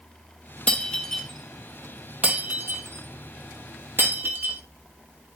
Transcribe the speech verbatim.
(no speech)